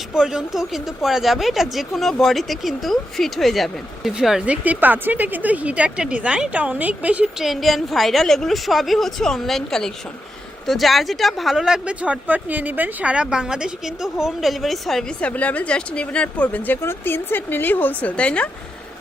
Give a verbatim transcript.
পর্যন্ত কিন্তু পরা যাবে, এটা যে কোনো বডিতে কিন্তু ফিট হয়ে যাবে। দেখতেই পাচ্ছেন এটা কিন্তু হিট একটা ডিজাইন, এটা অনেক বেশি ট্রেন্ডি অ্যান্ড ভাইরাল, এগুলো সবই হচ্ছে অনলাইন কালেকশন। তো যার যেটা ভালো লাগবে ঝটপট নিয়ে নেবেন। সারা বাংলাদেশে কিন্তু home delivery service available, just নেবেন আর পড়বেন। যে কোনো তিন সেট নিলেই হোলসেল, তাই না?